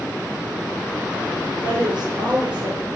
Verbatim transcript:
That is always something.